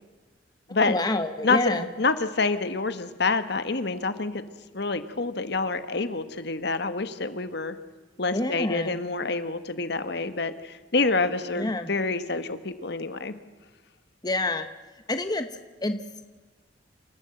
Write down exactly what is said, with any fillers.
Oh, But wow. not to Yeah. not to say that yours is bad by any means, I think it's really cool that y'all are able to do that. I wish that we were less jaded Yeah. and more able to be that way, but neither of us are Yeah. very social people anyway. Yeah. I think it's it's